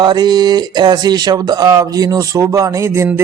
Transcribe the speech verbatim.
ਸਾਰੇ ਐਸੇ ਸ਼ਬਦ ਆਪ ਜੀ ਨੂੰ ਸ਼ੋਭਾ ਨਹੀਂ ਦਿੰਦੇ।